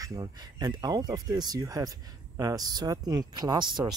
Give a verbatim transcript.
and out of this you have uh, certain clusters